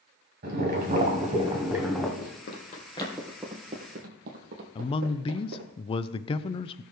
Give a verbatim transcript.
Among these was the governor's